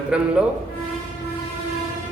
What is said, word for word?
మంత్రంలో